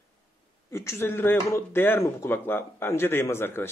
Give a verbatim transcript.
üç yüz elli liraya bunu değer mi bu kulaklığa? Bence değmez arkadaşlar.